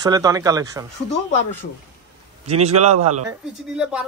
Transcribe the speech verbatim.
আসলে তো অনেক কালেকশন, শুধু বারোশো, জিনিসগুলো ভালো। পিচ নিলে